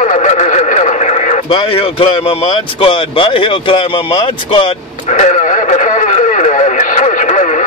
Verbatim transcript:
Bye Hill Climber Mod Squad. Bye Hill Climber Mod Squad. And I have a Father's Day, you know, you switchblade.